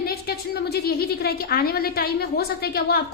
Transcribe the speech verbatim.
next action में मुझे यही दिख रहा है कि आने वाले टाइम में हो सकता है कि वो आपको